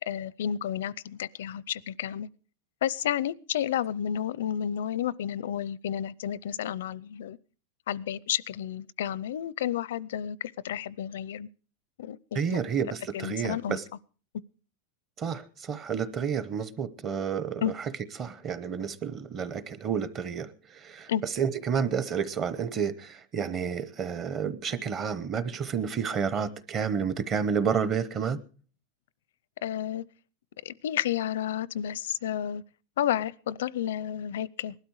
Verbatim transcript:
آآ في المكونات اللي بدك إياها بشكل كامل، بس يعني شيء لابد منه منه يعني ما فينا نقول فينا نعتمد مثلًا على ال على البيت بشكل كامل، ممكن الواحد آه، كل فترة يحب يغيّر غيّر هي يطبخ بس أكلة مثلًا للتغيير، أو بس يطلع. صح، صح للتغيير مضبوط إمم، آآ، حكيك صح يعني بالنسبة ل للأكل هو للتغيير. إمم، بس أنتِ كمان بدي أسألِك سؤال، أنتِ يعني آآ بشكل عام ما بتشوفي إنه في خيارات كاملة متكاملة برّا البيت كمان؟ آآ في خيارات بس آه، ما باعرف بتضل هيك